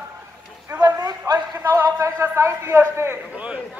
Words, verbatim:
Überlegt euch genau, auf welcher Seite ihr steht.